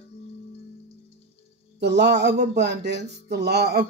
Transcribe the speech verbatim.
the law of abundance, the law of